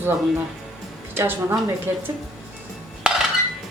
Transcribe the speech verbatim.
buzdolabında. Hiç açmadan beklettik.